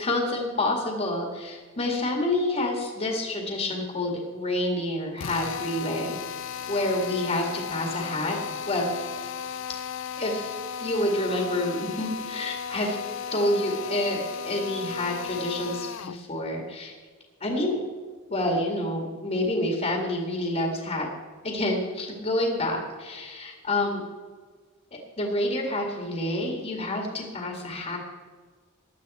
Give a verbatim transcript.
Sounds impossible. My family has this tradition called reindeer hat relay, where we have to pass a hat. Well, if you would remember, I've told you uh, any hat traditions before. I mean, well, you know, maybe my family really loves hat. Again, going back, um, the reindeer hat relay, you have to pass a hat